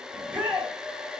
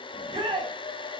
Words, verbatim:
Go!